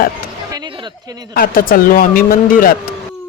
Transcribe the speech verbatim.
आता चाललो आम्ही मंदिरात.